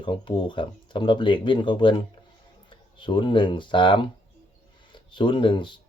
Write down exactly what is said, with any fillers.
ของปูครับสำหรับเลขวิ่นของเพิ่นศูนย์หนึ่งสามศูนย์หนึ่ง